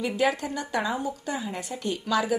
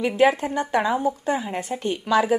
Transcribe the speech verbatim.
विद्यार्थ्यांना तणावमुक्त राहण्यासाठी मार्ग